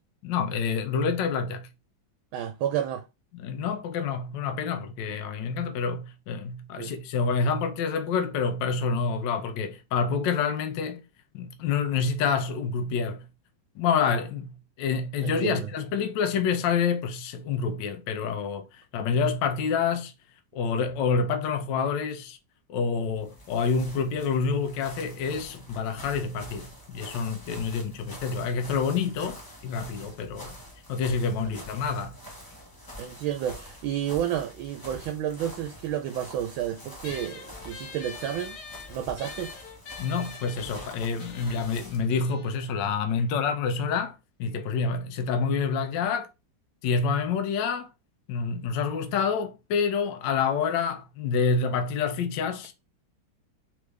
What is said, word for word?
No, eh, ruleta y blackjack. Ah, póker no. Eh, No, porque no, es una pena, porque a mí me encanta, pero eh, a ver, si se organizan partidas de póker, pero para eso no, claro, porque para el póker realmente no necesitas un croupier. Bueno, a ver, en, en teoría, en Entiendo. las películas siempre sale pues, un croupier, pero la mayoría de las partidas o, re- o reparten los jugadores o, o hay un croupier que lo único que hace es barajar y repartir. Y eso no, tiene no tiene mucho misterio. Hay que hacerlo bonito y rápido, pero no tienes que memorizar nada. Entiendo. Y bueno, y por ejemplo, entonces, ¿qué es lo que pasó? O sea, después que hiciste el examen, ¿no pasaste? No, pues eso, eh, ya me, me dijo, pues eso, la mentora, la profesora, me dice, pues mira, se te ha muy bien el Blackjack, tienes buena memoria, no- nos has gustado, pero a la hora de repartir las fichas,